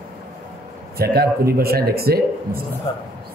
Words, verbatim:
ফিকার পরিভাষায় লিখছে মুস্তাহাব।